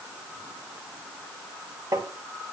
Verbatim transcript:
(no speech)